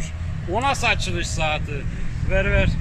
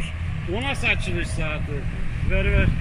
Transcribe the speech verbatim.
On nasıl açılış saati? Ver ver.